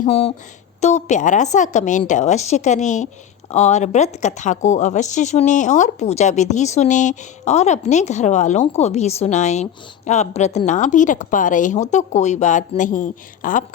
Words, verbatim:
हूँ तो प्यारा सा कमेंट अवश्य करें और व्रत कथा को अवश्य सुनें और पूजा विधि सुनें और अपने घर वालों को भी सुनाएं। आप व्रत ना भी रख पा रहे हो तो कोई बात नहीं, आप